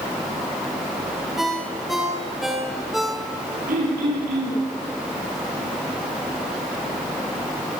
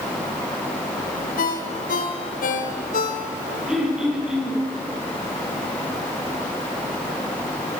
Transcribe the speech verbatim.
(no speech)